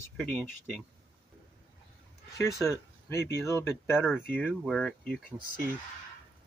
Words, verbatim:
It's pretty interesting. Here's a maybe a little bit better view where you can see